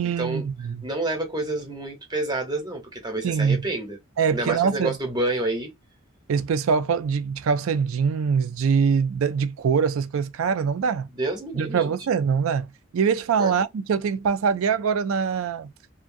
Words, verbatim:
Então, Uhum. não leva coisas muito pesadas não, porque talvez você se Sim. arrependa. É, Ainda porque, mais com esse nossa, negócio do banho aí. esse pessoal fala de, de calça jeans, de, de, de couro, essas coisas, cara, não dá. Deus me Juro livre, pra gente. você, não dá. E eu ia te É. falar que eu tenho que passar ali agora na,